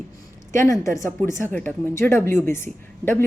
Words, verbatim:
त्यानंतरचा पुढचा घटक म्हणजे डब्ल्यू बी सी. डब्ल्यू